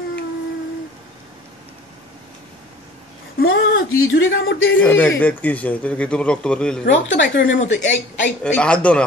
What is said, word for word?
মা কি জুরে কামড় দেলি দেখ দেখ কি সে তুই কি তুমি রক্ত বের করে রক্ত বাইকরনের মতো এই এই হাত দাও না